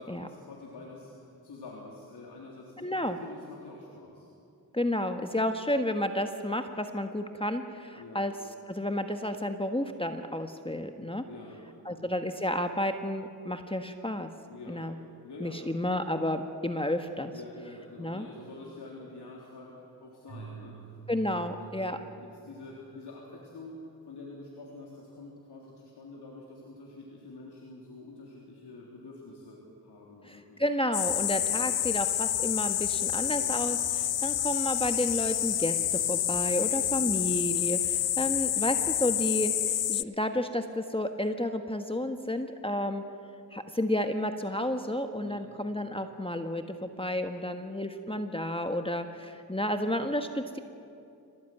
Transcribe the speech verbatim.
Da Ja. passt quasi beides zusammen. Das, äh, einerseits tut Genau. weh und es macht dir auch Spaß. Genau. Ist ja auch schön, wenn man das macht, was man gut kann, Ja. als also, wenn man das als seinen Beruf dann auswählt, ne? Ja. Also, dann ist ja Arbeiten macht ja Spaß. Ja. Na, Ja, ja, nicht genau. immer, aber immer öfters, Ja, ja, genau. Ne, ne? so soll es ja im Idealfall auch sein, ne? Genau, Und, ja. ähm, jetzt diese diese Abwechslung, von der du gesprochen hast, das kommt quasi zustande dadurch, dass unterschiedliche Menschen so unterschiedliche Bedürfnisse haben oder wie? Genau. Und der Tag sieht auch fast immer 'n bisschen anders aus. Dann kommen mal bei den Leuten Gäste vorbei oder Familie. Dann weißt du, so die ich dadurch, dass das so ältere Personen sind, ähm, ha sind die ja immer zu Hause und dann Ja. kommen dann auch mal Leute vorbei und dann hilft man da oder ne, also, man unterstützt die